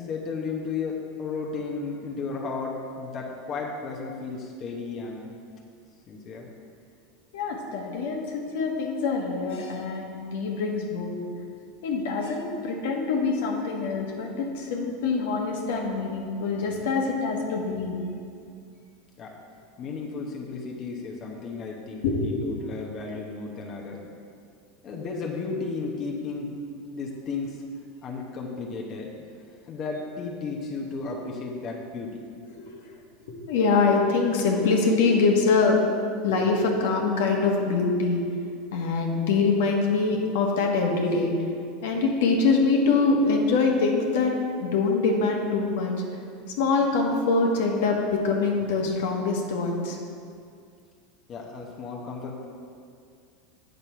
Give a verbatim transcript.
settled into your routine, into your heart, that quiet presence feels steady and sincere. Yeah, steady and sincere things are rare, and tea brings both. It doesn't pretend to be something else, but it's simple, honest, and meaningful, just as it has to be. Yeah, meaningful simplicity is uh, something I think people would love value more than others. Uh, There's a beauty in keeping these things uncomplicated. That tea teaches you to appreciate that beauty. Yeah, I think simplicity gives a life a calm kind of beauty, and tea reminds me of that every day. And it teaches me to enjoy things that don't demand too much. Small comforts end up becoming the strongest ones. Yeah, a small comfort